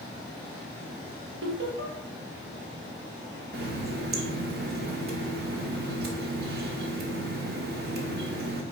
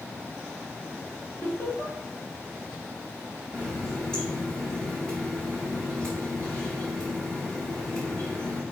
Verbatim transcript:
(no speech)